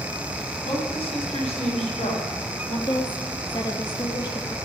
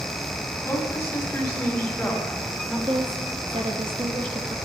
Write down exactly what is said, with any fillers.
Both the sisters seem struck. How does that a distinguished